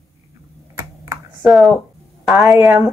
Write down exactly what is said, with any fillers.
So I am